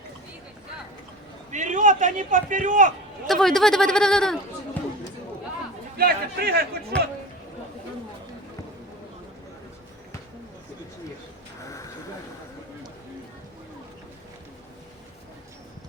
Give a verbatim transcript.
Вперед, а не поперек! Давай, давай, давай, давай, давай! Дядя, прыгай, хоть что-то!